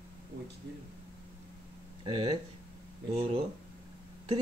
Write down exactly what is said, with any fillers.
O iki değil mi? Evet. Beş. Doğru.